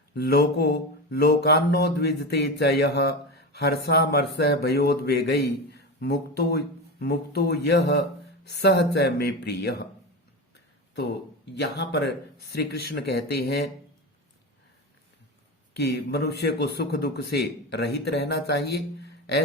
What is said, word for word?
लोको लोकान्नो द्विजते च यः हर्षामर्षः भयोद्वेगै मुक्तो मुक्तो यह सह च मे प्रियः। तो यहां पर श्री कृष्ण कहते हैं कि मनुष्य को सुख दुख से रहित रहना चाहिए।